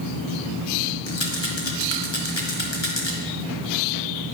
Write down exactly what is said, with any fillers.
(no speech)